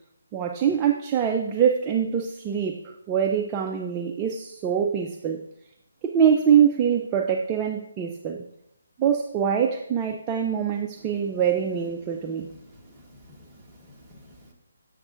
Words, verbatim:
Watching a child drift into sleep very calmingly is so peaceful. It makes me feel protective and peaceful. Those quiet nighttime moments feel very meaningful to me.